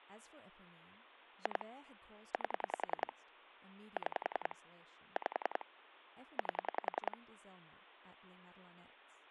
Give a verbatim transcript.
As for Eponine, Javert had caused her to be seized, a mediocre consolation. Eponine had joined Azelma at Les Madelonettes,